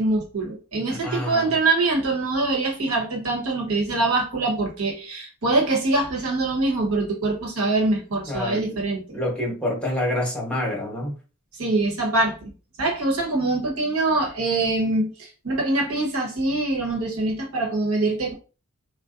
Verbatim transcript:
músculo. En ese tipo de entrenamiento no deberías fijarte tanto en lo que dice la báscula, porque puede que sigas pesando lo mismo, pero tu cuerpo se va a ver mejor, se va a ver diferente. Lo que importa es la grasa magra, ¿no? Sí, esa parte. ¿Sabes? Que usan como un pequeño, eh, una pequeña pinza así los nutricionistas para como medirte